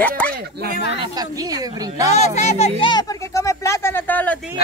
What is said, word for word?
La mona está aquí brincando. No, ¿sabes por qué? Porque come plátano todos los días.